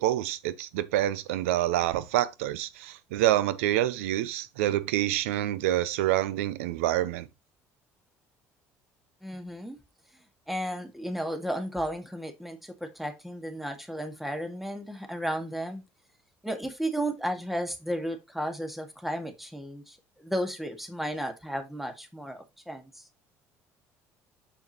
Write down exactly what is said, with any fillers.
suppose it depends on the lot of factors. The materials used, the location, the surrounding environment. Mm-hmm. And you know the ongoing commitment to protecting the natural environment around them. You know, if we don't address the root causes of climate change, those reefs might not have much more of chance.